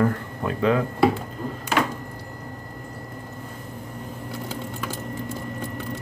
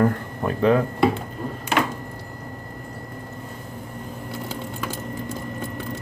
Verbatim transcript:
like that.